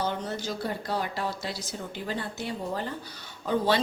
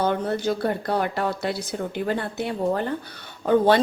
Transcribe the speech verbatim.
normal जो घर का आटा होता है जिससे रोटी बनाते हैं वो वाला, और वन